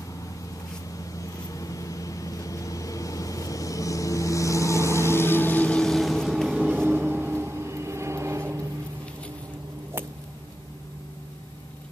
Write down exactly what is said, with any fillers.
(no speech)